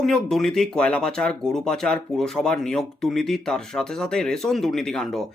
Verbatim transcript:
নিয়োগ দুর্নীতি, কয়লা পাচার, গরু পাচার, পুরসভার নিয়োগ দুর্নীতি, তার সাথে সাথে রেশন দুর্নীতিকাণ্ড